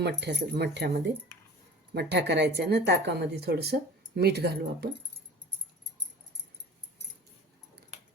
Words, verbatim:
मठ्ठ्या मठ्ठ्यामध्ये मठ्ठा करायचा आहे ना, ताकामध्ये थोडंसं मीठ घालू आपण.